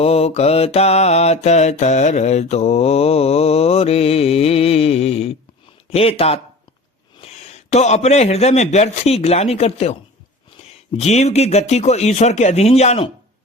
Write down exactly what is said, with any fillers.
तात तरतो रे। हे तात, तो अपने हृदय में व्यर्थ ही ग्लानि करते हो। जीव की गति को ईश्वर के अधीन जानो।